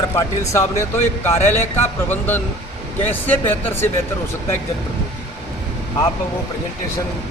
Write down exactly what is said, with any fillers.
पाटिल साहब ने तो एक कार्यालय का प्रबंधन कैसे बेहतर से बेहतर हो सकता है एक जनप्रतिनिधि, आप वो प्रेजेंटेशन